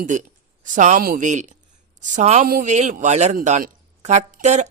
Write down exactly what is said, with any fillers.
Samuel Samuel வளர்ந்தான். கர்த்தர்